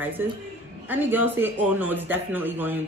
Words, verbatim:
Any girl say, oh no, it's definitely going